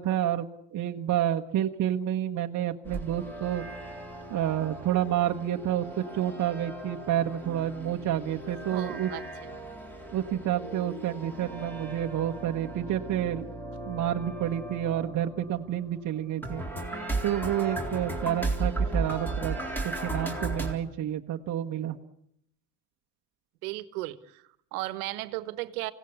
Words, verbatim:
था। और एक बार खेल खेल में ही मैंने अपने दोस्त को अ, थोड़ा मार दिया था, उसको चोट आ गई थी, पैर में थोड़ा मोच आ गए थे। तो ओह उस अच्छा। उस हिसाब से उस कंडीशन में मुझे बहुत सारे टीचर से मार भी पड़ी थी और घर पे कंप्लेन भी चली गई थी। तो वो एक कारण था कि शरारत का कुछ इनाम तो मिलना ही चाहिए था, तो वो मिला। बिल्कुल। और मैंने तो पता क्या